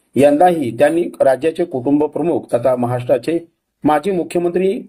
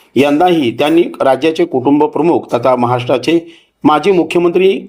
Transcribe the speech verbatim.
यंदाही त्यांनी राज्याचे कुटुंब प्रमुख तथा महाराष्ट्राचे माजी मुख्यमंत्री